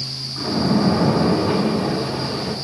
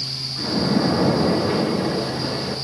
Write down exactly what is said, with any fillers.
(no speech)